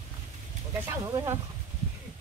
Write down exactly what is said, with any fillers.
Một cái sáu nữa mới không?